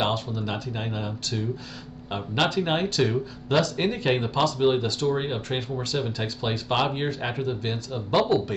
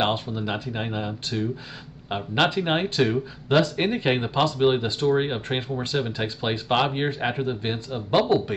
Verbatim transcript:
from the nineteen ninety-two, uh, nineteen ninety-two, thus indicating the possibility the story of Transformers seven takes place five years after the events of Bumblebee.